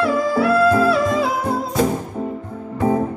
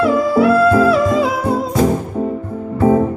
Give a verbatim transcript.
(no speech)